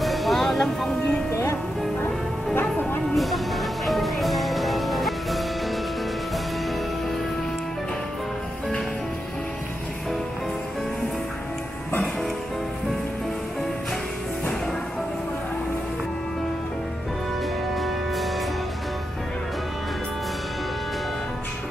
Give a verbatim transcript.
Wow, Lâm Phong duyên kìa. Bác Phong Anh duyên đó.